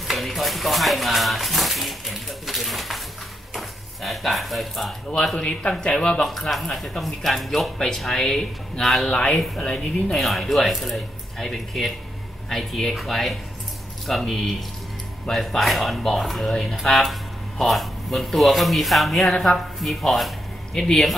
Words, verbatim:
ตัวนี้เขาที่เขาให้มาที่เห็นก็คือเป็นสายอากาศไฟฟ้าเพราะว่าตัวนี้ตั้งใจว่าบางครั้งอาจจะต้องมีการยกไปใช้งานไลฟ์อะไรนิดๆหน่อยๆด้วยก็เลยใช้เป็นเคส ไอ ที เอ็กซ์ ไว้ก็มี Wi-Fi on board เลยนะครับพอร์ตบนตัวก็มีตามนี้นะครับมีพอร์ต เอช ดี เอ็ม